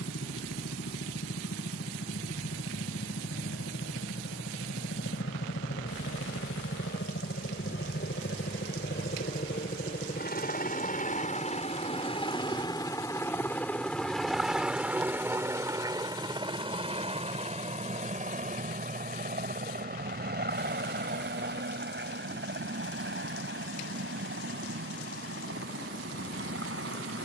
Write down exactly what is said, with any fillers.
(no speech)